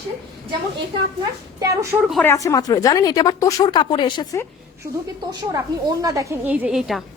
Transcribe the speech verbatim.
যেমন এটা আপনার তেরোশোর ঘরে আছে মাত্র, জানেন এটা আবার তোষর কাপড়ে এসেছে, শুধু কি তোষর, আপনি ওড়না দেখেন এই যে এইটা